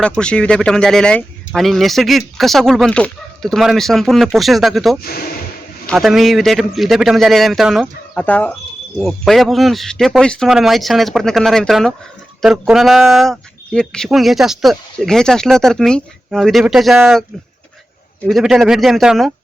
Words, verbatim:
कृषी विद्यापीठामध्ये आलेला आहे आणि नैसर्गिक कसा गूळ बनतो तर तुम्हाला मी संपूर्ण प्रोसेस दाखवतो. आता मी विद्यापीठ विद्यापीठामध्ये आलेला आहे मित्रांनो. आता पहिल्यापासून स्टेप वाईज तुम्हाला माहिती सांगण्याचा प्रयत्न करणार आहे मित्रांनो. तर कोणाला एक शिकून घ्यायचं असतं घ्यायचं असलं तर तुम्ही विद्यापीठाच्या विद्यापीठाला भेट द्या मित्रांनो.